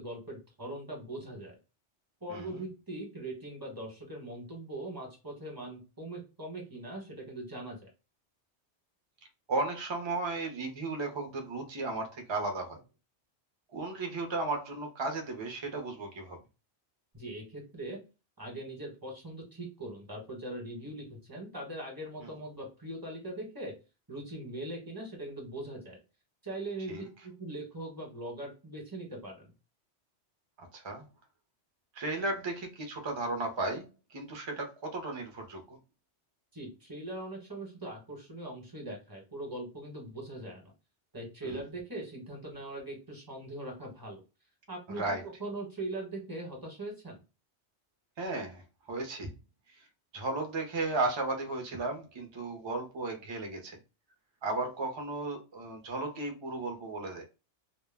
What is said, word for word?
গল্পের ধরনটা বোঝা যায়। হুম। পর্বভিত্তিক রেটিং বা দর্শকের মন্তব্য মাঝপথে মান কমে কমে কিনা সেটা কিন্তু জানা যায়। অনেক সময় রিভিউ লেখকদের রুচি আমার থেকে আলাদা হয়। কোন রিভিউটা আমার জন্য কাজে দেবে সেটা বুঝবো কিভাবে? জি, এক্ষেত্রে আগে নিজের পছন্দ ঠিক করুন। তারপর যারা রিভিউ লিখেছেন তাদের আগের হুম। মতামত বা প্রিয় তালিকা দেখে রুচি মেলে কিনা সেটা কিন্তু বোঝা যায়। চাইলে ঠিক। নির্দিষ্ট কিছু লেখক বা ব্লগার বেছে নিতে পারেন। আচ্ছা। ট্রেইলার দেখে কিছুটা ধারণা পাই, কিন্তু সেটা কতটা নির্ভরযোগ্য? জি, ট্রেইলার অনেক সময় শুধু আকর্ষণীয় অংশই দেখায়। পুরো গল্প কিন্তু বোঝা যায় না। তাই হুম। ট্রেইলার দেখে সিদ্ধান্ত নেওয়ার আগে একটু সন্দেহ রাখা ভালো। আপনি কি রাইট। কখনো ট্রেইলার দেখে হতাশ হয়েছেন? হ্যাঁ, হয়েছি। ঝলক দেখে আশাবাদী হয়েছিলাম, কিন্তু গল্প একঘেয়ে লেগেছে। আবার কখনো অ ঝলকেই পুরো গল্প বলে দেয়।